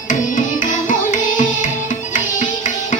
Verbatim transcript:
(no speech)